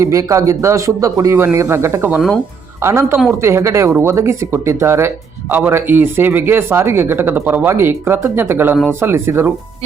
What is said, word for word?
ಬೇಕಾಗಿದ್ದ ಶುದ್ಧ ಕುಡಿಯುವ ನೀರಿನ ಘಟಕವನ್ನು ಅನಂತಮೂರ್ತಿ ಹೆಗಡೆಯವರು ಒದಗಿಸಿಕೊಟ್ಟಿದ್ದಾರೆ. ಅವರ ಈ ಸೇವೆಗೆ ಸಾರಿಗೆ ಘಟಕದ ಪರವಾಗಿ ಕೃತಜ್ಞತೆಗಳನ್ನು ಸಲ್ಲಿಸಿದರು.